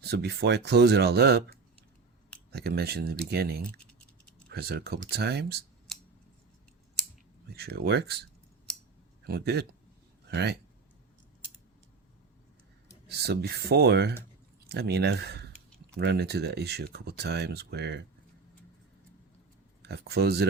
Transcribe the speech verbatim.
So before I close it all up, like I mentioned in the beginning, press it a couple times, make sure it works, and we're good. All right. So before, I mean, I've run into that issue a couple times where I've closed it